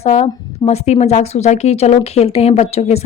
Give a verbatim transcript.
सा मस्ती मजाक सोचा कि चलो खेलते हैं बच्चों के साथ।